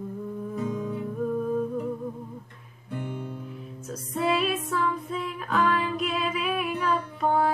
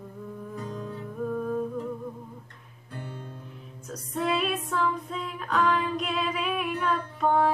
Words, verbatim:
So say something, I'm giving up on